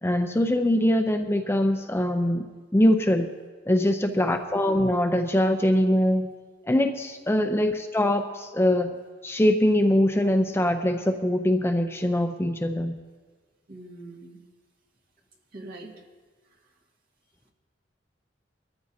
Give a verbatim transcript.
And social media then becomes um, neutral. It's just a platform, not a judge anymore. And it's uh, like stops uh, shaping emotion and start like supporting connection of each other. Mm, you're right.